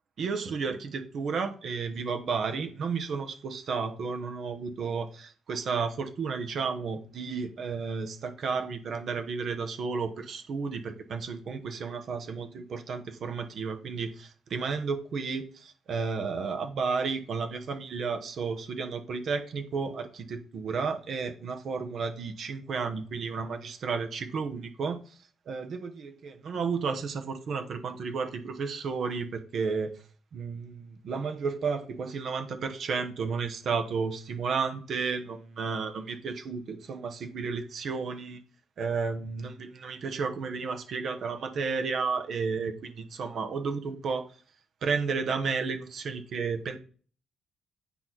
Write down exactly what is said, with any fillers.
Io studio architettura e vivo a Bari, non mi sono spostato, non ho avuto questa fortuna, diciamo, di eh, staccarmi per andare a vivere da solo per studi, perché penso che comunque sia una fase molto importante e formativa. Quindi rimanendo qui eh, a Bari con la mia famiglia sto studiando al Politecnico architettura, è una formula di cinque anni, quindi una magistrale a ciclo unico. Eh, devo dire che non ho avuto la stessa fortuna per quanto riguarda i professori, perché mh, la maggior parte, quasi il novanta per cento, non è stato stimolante, non, eh, non mi è piaciuto, insomma, seguire lezioni, eh, non, vi- non mi piaceva come veniva spiegata la materia e quindi, insomma, ho dovuto un po' prendere da me le nozioni che